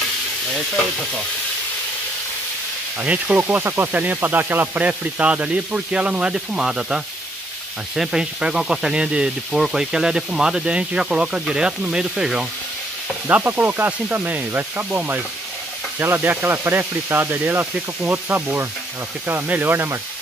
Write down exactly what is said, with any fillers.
É isso aí, pessoal. A gente colocou essa costelinha para dar aquela pré-fritada ali, porque ela não é defumada, tá? Mas sempre a gente pega uma costelinha de, de porco aí que ela é defumada, e daí a gente já coloca direto no meio do feijão. Dá para colocar assim também, vai ficar bom, mas se ela der aquela pré-fritada ali, ela fica com outro sabor. Ela fica melhor, né, Marcos?